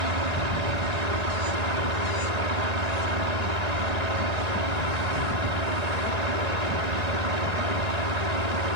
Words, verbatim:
(no speech)